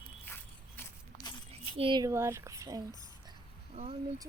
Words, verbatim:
ఈడ్ work friends.